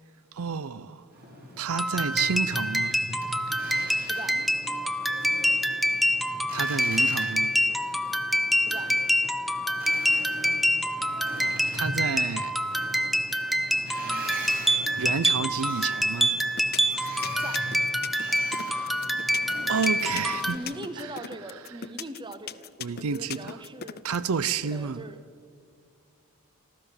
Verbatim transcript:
哦，他在倾城吗？不在。他在明城吗？不在。他在元朝及以前吗？在。OK。你一定知道这个，你一定知道这个。我一定知道。他作诗吗？